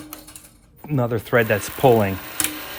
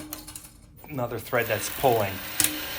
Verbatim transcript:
another thread that's pulling.